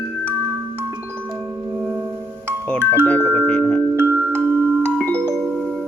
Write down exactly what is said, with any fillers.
โทนปรับได้ปกตินะฮะ